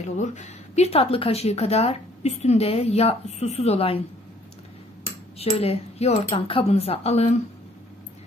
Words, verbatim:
olur. Bir tatlı kaşığı kadar üstünde ya, susuz olan şöyle yoğurttan kabınıza alın.